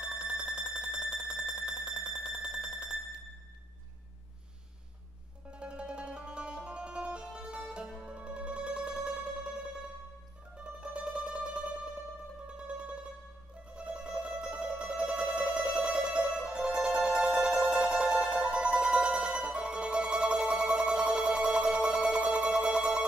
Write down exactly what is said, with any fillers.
(no speech)